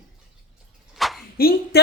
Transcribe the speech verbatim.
Então